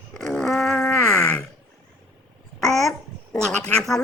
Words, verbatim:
ปึ๊บอยากจะถามผม